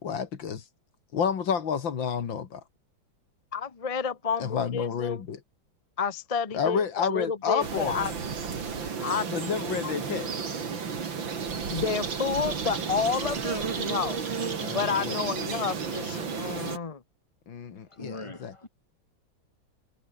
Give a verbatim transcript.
Why? Because well, I'm gonna talk about something I don't know about. I've read up on if Buddhism. I know a real bit. I studied I read, it a I read little up bit, on I, I, but never read their text. They're full to all of them, no. But I know enough. Mm-hmm. Mm-hmm. Yeah, right. Exactly.